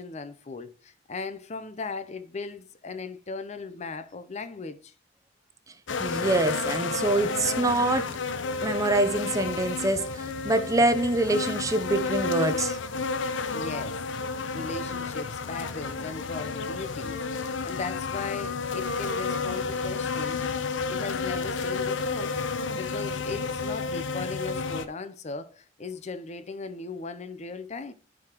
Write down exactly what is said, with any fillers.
unfold, and from that, it builds an internal map of language. Yes, and so it's not memorizing sentences but learning relationship between words. Yes, relationships, patterns, and probabilities. And that's why it can respond to questions it has never seen before. Because it's not recalling a stored answer, it's generating a new one in real time.